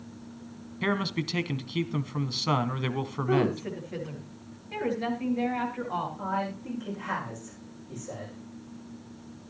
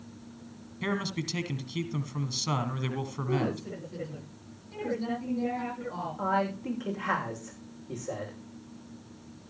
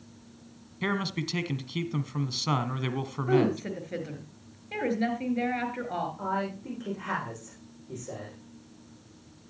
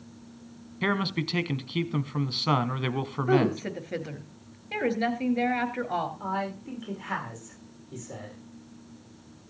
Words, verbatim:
Care must be taken to keep them from the sun, or they will ferment. Oh, said the fiddler. There is nothing there after all. I think it has, he said.